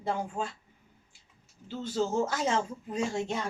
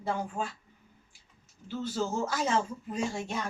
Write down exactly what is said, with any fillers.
d'envoi. douze euros. Alors, vous pouvez regarder.